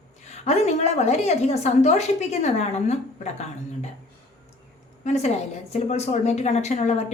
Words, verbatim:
അത് നിങ്ങളെ വളരെയധികം സന്തോഷിപ്പിക്കുന്നതാണെന്നും ഇവിടെ കാണുന്നുണ്ട്. മനസ്സിലായില്ലേ? ചിലപ്പോൾ സോൾമേറ്റ് കണക്ഷൻ ഉള്ളവർ